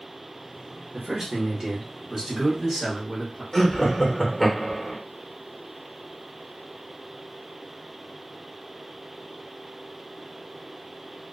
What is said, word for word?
The first thing they did was to go to the cellar where the plant...